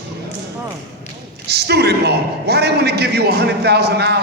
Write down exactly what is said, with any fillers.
Student loan. Why they want to give you a hundred thousand dollars